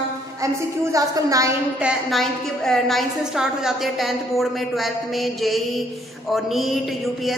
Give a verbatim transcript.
MCQs आजकल nine ninth के ninth से स्टार्ट हो जाते हैं, टेंथ बोर्ड में, ट्वेल्थ में, जेई और नीट, यूपीएससी